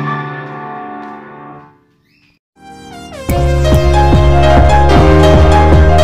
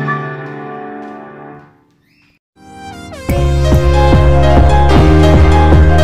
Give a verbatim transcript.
(no speech)